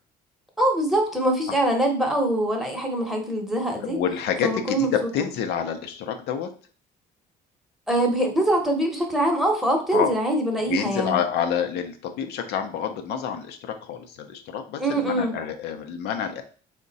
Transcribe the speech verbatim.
آه بالضبط، ما فيش آه. إعلانات بقى ولا أي حاجة من الحاجات اللي تزهّق دي، والحاجات فباكون الجديدة مبسوطة. بتنزل على الاشتراك دوّة؟ آآ ب هي بتنزل على التطبيق بشكل عام آه، فآه بتنزل آه، عادي بالاقيها بينزل ع يعني. على للتطبيق بشكل عام بغض النظر عن الاشتراك خالص، الاشتراك بس إمم، لمنع إمم. الإعلا آآ لمنع الإعلانات.